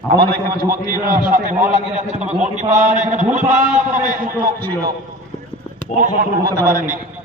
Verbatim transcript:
আমাদের এখানে যুবতীরা সাথে বল লাগিয়ে যাচ্ছে, তবে গোলকিপার এখানে ভুল পাস, তবে সুযোগ ছিল, বল কন্ট্রোল করতে পারেনি।